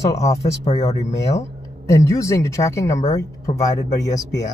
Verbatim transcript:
office priority mail and using the tracking number provided by U S P S.